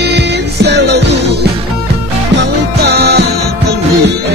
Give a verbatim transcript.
selalu maukah kami